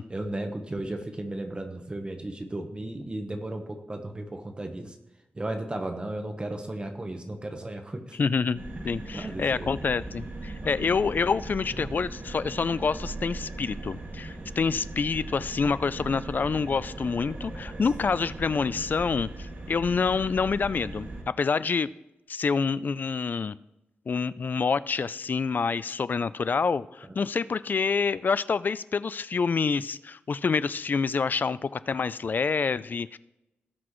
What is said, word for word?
Eu nego que hoje eu fiquei me lembrando do filme antes de dormir e demorou um pouco para dormir por conta disso. Eu ainda tava, não, eu não quero sonhar com isso, não quero sonhar com isso. Sim. É, acontece. É, eu, eu, filme de terror, eu só, eu só não gosto se tem espírito. Se tem espírito, assim, uma coisa sobrenatural, eu não gosto muito. No caso de premonição, eu não, não me dá medo. Apesar de ser um, um, um, um mote, assim, mais sobrenatural, não sei porque, eu acho que talvez pelos filmes, os primeiros filmes eu achar um pouco até mais leve.